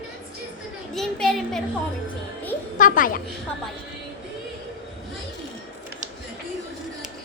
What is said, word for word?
దీని పేరు ఏం పేరు కామెంట్ చేయండి. Papaya papaya